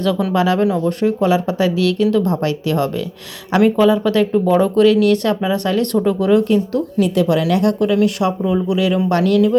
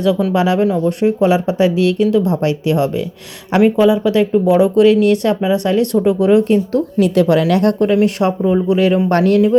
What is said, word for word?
যখন বানাবেন অবশ্যই কলার পাতা দিয়ে কিন্তু ভাপাইতে হবে। আমি কলার পাতা একটু বড় করে নিয়েছি, আপনারা চাইলে ছোট করেও কিন্তু নিতে পারেন। এক এক করে আমি সব রোলগুলো এরকম বানিয়ে নেব।